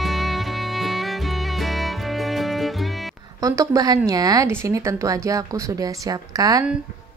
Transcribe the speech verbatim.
Untuk bahannya di sini tentu aja aku sudah siapkan